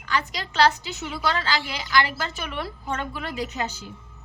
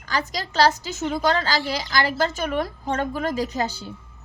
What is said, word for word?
আজকের ক্লাসটি শুরু করার আগে আরেকবার চলুন হরফগুলো দেখে আসি।